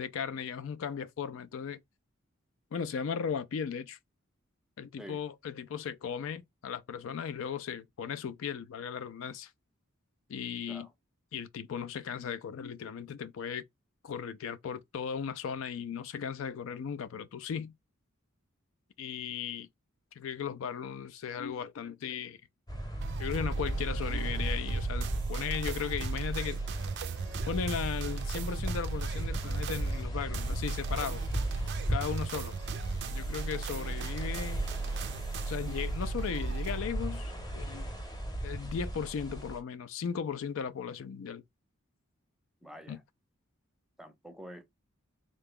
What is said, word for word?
de carne, ya es un cambiaforma. Entonces, bueno, se llama robapiel, de hecho. El Sí. tipo, el tipo se come a las personas y luego se pone su piel, valga la redundancia. Y, Claro. y el tipo no se cansa de correr, literalmente te puede corretear por toda una zona y no se cansa de correr nunca, pero tú sí. Y yo creo que los Balloons es algo bastante... Yo creo que no cualquiera sobreviviría ahí. O sea, pone, yo creo que, imagínate que ponen al cien por ciento de la población del planeta en, en los Balloons, así, separados, cada uno solo. Yo creo que sobrevive, o sea, llega- no sobrevive, llega lejos el, el diez por ciento por lo menos, cinco por ciento de la población mundial. Vaya, tampoco es.